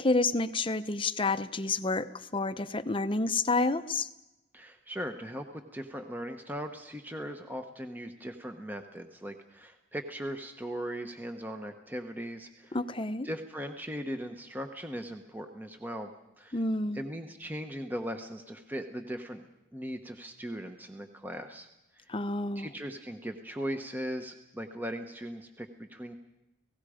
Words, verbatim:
educators make sure these strategies work for different learning styles? Sure, to help with different learning styles, teachers often use different methods like pictures, stories, hands on activities. Okay. Differentiated instruction is important as well. It Mm. means changing the lessons to fit the different needs of students in the class. Oh. Teachers can give choices, like letting students pick between